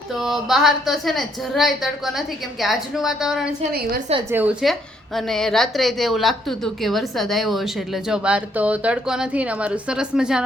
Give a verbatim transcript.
તો બહાર તો છે ને જરાય તડકો નથી, કેમ કે આજનું વાતાવરણ છે ને એ વરસાદ જેવું છે, અને રાત્રે તો એવું લાગતું હતું કે વરસાદ આવ્યો હશે. એટલે જો બહાર તો તડકો નથી ને અમારું સરસ મજાનું